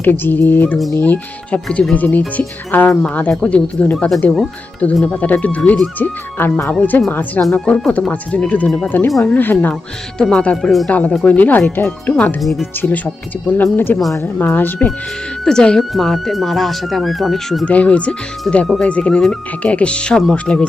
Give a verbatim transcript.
জিরে ধনে সব কিছু ভেজে নিচ্ছি। আর মা দেখো যেহেতু ধনে পাতা দেবো তো ধনে পাতাটা একটু ধুয়ে দিচ্ছে। আর মা বলছে মাছ রান্না করবো তো মাছের জন্য একটু ধনে পাতা নেবো। আমি হ্যাঁ নাও। তো মা তারপরে ওটা আলাদা করে নিল আর এটা একটু মা ধুয়ে দিচ্ছিলো সব কিছু। বললাম না যে মা মা আসবে। তো যাই হোক মাতে মারা আসাতে আমার একটু অনেক সুবিধাই হয়েছে। তো দেখো গাইস এখানে আমি একে একে সব মশলা ভেজে